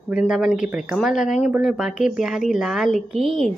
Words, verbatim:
वृंदावन की परिक्रमा लगाएंगे। बोले बांके बिहारी लाल की